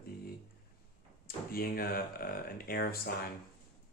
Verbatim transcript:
the being a, a an air sign